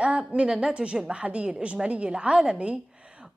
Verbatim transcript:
من الناتج المحلي الإجمالي العالمي